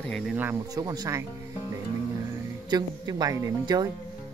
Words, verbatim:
thể nên làm một số bonsai để mình trưng trưng bày để mình chơi.